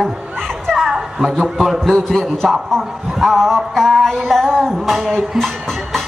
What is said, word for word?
mà dục tuần lư chuyện chọc con ở cài lớn mệt